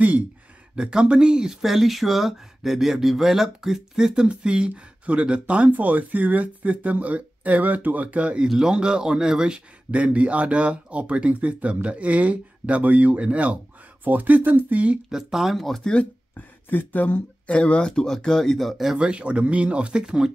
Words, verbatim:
C. The company is fairly sure that they have developed System C so that the time for a serious system error to occur is longer on average than the other operating system, the A, W, and L. For System C, the time of serious system error to occur is the average or the mean of six point